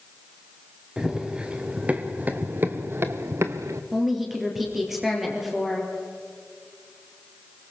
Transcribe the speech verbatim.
Only he could repeat the experiment before